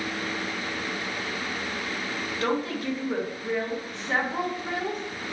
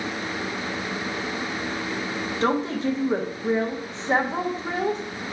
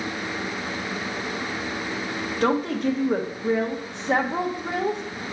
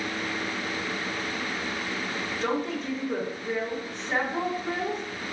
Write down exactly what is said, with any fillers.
Don't they give you a thrill? Several thrills?